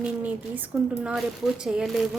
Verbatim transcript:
నిన్ను తీసుకుంటున్నావు, రేపు చేయలేవు,